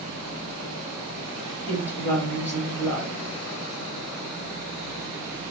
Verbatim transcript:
It runs in blood.